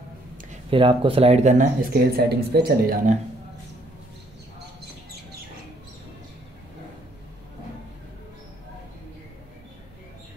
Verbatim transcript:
फिर आपको स्लाइड करना है, स्केल सेटिंग्स पे चले जाना है।